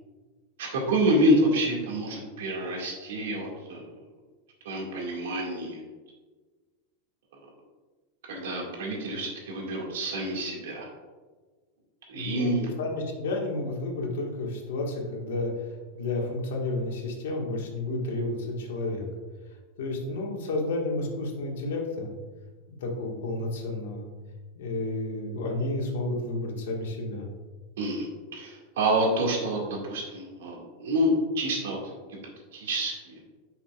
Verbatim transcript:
В какой момент вообще это может перерасти, вот, э, в твоем понимании, когда правители все-таки выберут сами себя? Ну, Им сами себя они могут выбрать только в ситуации, когда для функционирования системы больше не будет требоваться человек. То есть, ну, вот созданием искусственного интеллекта, такого полноценного, э, они смогут выбрать сами себя. Мгм. А вот то, что вот, допустим, а, ну, чисто вот гипотетически.